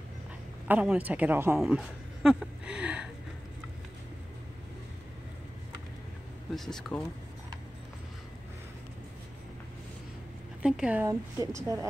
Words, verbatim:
I don't want to take it all home. This is cool. I think um, getting to that